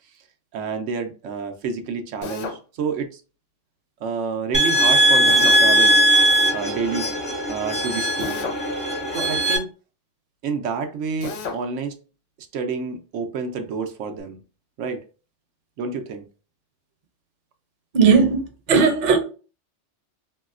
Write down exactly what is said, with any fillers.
and they are uh, physically challenged, so it's uh, really hard for them to travel uh, daily uh, to the schools. So I think in that way, online studying opens the doors for them, right? Don't you think? Yeah.